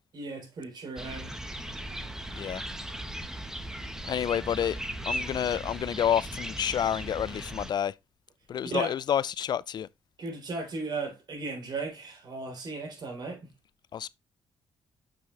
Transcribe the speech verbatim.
Yeah, it's pretty true, eh? Yeah. Anyway, buddy, I'm gonna I'm gonna go off and shower and get ready for my day. But it was yeah. like, it was nice to chat to you. Good to chat to you uh, again, Jake. I'll uh, see you next time, mate. I'll.